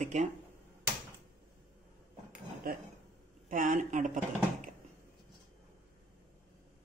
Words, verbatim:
വയ്ക്കാം. പാൻ അടുപ്പത്ത് വയ്ക്കാം.